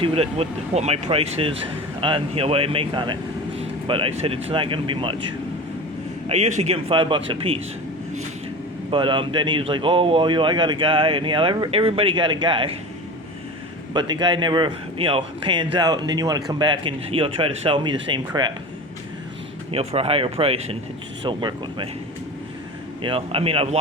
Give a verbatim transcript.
see what, it, what what my price is on, you know, what I make on it. But I said it's not going to be much. I usually give him five bucks a piece. But um, then he was like, oh, well, you know, I got a guy. And, you know, every, everybody got a guy. But the guy never, you know, pans out. And then you want to come back and, you know, try to sell me the same crap, you know, for a higher price. And it just don't work with me. You know, I mean, I've lost